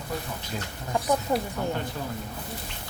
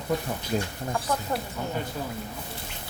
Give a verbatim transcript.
컵버터. 네, 하나 주세요. 컵버터 주세요. 삼십팔 천 원이요.